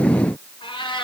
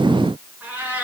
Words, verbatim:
(no speech)